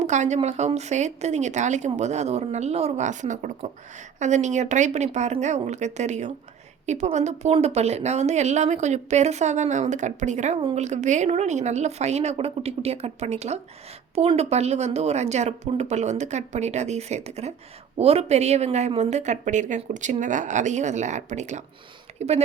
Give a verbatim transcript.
காஞ்ச மிளகாவும் சேர்த்து நீங்கள் தாளிக்கும்போது அது ஒரு நல்ல ஒரு வாசனை கொடுக்கும். அதை நீங்கள் ட்ரை பண்ணி பாருங்கள், உங்களுக்கு தெரியும். இப்போ வந்து பூண்டு பல் நான் வந்து எல்லாமே கொஞ்சம் பெருசாக தான் நான் வந்து கட் பண்ணிக்கிறேன். உங்களுக்கு வேணும்னா நீங்கள் நல்ல ஃபைனாக கூட குட்டி குட்டியாக கட் பண்ணிக்கலாம். பூண்டு பல் வந்து ஒரு அஞ்சாறு பூண்டு பல் வந்து கட் பண்ணிவிட்டு அதையும் சேர்த்துக்கிறேன். ஒரு பெரிய வெங்காயம் வந்து கட் பண்ணியிருக்கேன் சின்னதாக, அதையும் அதில் ஆட் பண்ணிக்கலாம். இப்போ இந்த